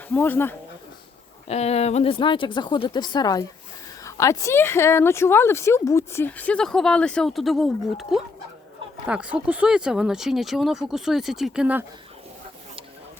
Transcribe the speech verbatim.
можна, е, вони знають, як заходити в сарай. А ці е, ночували всі в будці, всі заховалися отуди в будку. Так, сфокусується воно чи ні? Чи воно фокусується тільки на,